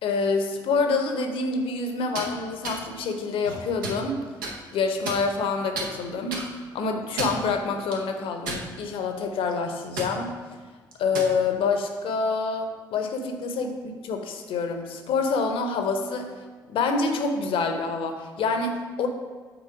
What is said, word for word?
Ee, spor dalı dediğim gibi yüzme var. Lisanslı bir şekilde yapıyordum. Yarışmalara falan da katıldım. Ama şu an bırakmak zorunda kaldım. İnşallah tekrar başlayacağım. Ee, başka başka fitness'a gitmek çok istiyorum. Spor salonu havası bence çok güzel bir hava. Yani o